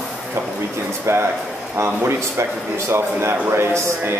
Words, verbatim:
a couple weekends back. Um, what do you expect of yourself in that race? And